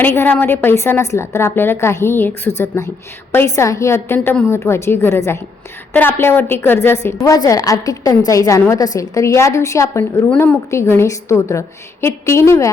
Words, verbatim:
आणि घरामध्ये पैसा नसला तर आपल्याला काहीही एक सुचत नाही. पैसा ही अत्यंत महत्त्वाची गरज आहे. तर आपल्यावरती कर्ज असेल किंवा जर आर्थिक टंचाई जाणवत असेल तर या दिवशी आपण ऋणमुक्ती गणेश स्तोत्र हे तीन वेळा